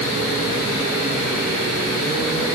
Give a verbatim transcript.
(no speech)